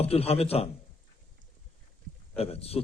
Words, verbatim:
Abdülhamit Han. Evet.